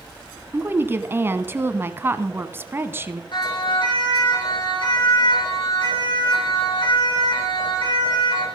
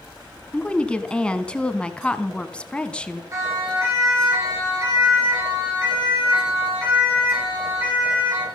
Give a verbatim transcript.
I'm going to give Anne two of my cotton warp spreads she would...